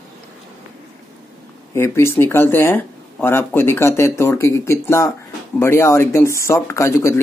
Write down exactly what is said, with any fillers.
ये पीस निकालते हैं और आपको दिखाते हैं तोड़ के कि कितना बढ़िया और एकदम सॉफ्ट काजू कतली